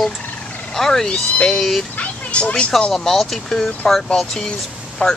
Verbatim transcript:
already spayed, what we call a Maltipoo, part Maltese, part